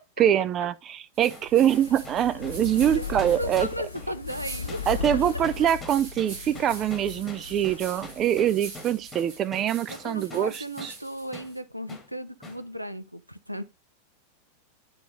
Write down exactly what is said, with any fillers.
pena. É que, juro que, olha, até vou partilhar contigo, ficava mesmo giro. Eu, eu digo, pronto, isto aí também é uma questão de Eu gostos. estou ainda com receio de que vou de branco, portanto.